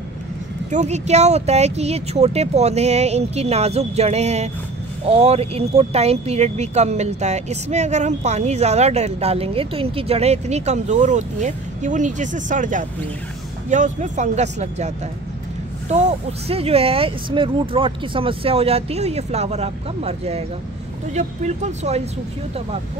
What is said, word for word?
क्योंकि क्या होता है कि ये छोटे पौधे हैं, इनकी नाजुक जड़ें हैं और इनको टाइम पीरियड भी कम मिलता है। इसमें अगर हम पानी ज़्यादा डालेंगे तो इनकी जड़ें इतनी कमज़ोर होती हैं कि वो नीचे से सड़ जाती हैं या उसमें फंगस लग जाता है, तो उससे जो है इसमें रूट रॉट की समस्या हो जाती है और ये फ्लावर आपका मर जाएगा। तो जब बिल्कुल सॉइल सूखी हो तब आपको